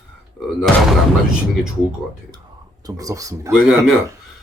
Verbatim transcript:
어, 나랑은 안 마주치는 게 좋을 것 같아요. 좀 무섭습니다. 왜냐하면